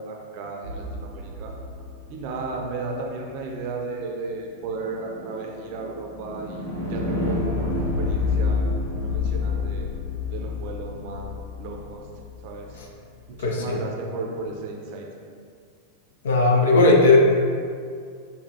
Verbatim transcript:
acá en Latinoamérica. Y nada, me da también una idea de, de poder alguna vez ir a Europa y ya tengo una experiencia, como mencionas, de, de los vuelos más low cost, ¿sabes? Pues Muchas sí. gracias por, por ese insight. Nada, hombre, bueno, y te,